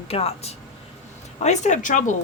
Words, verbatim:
gut. I used to have trouble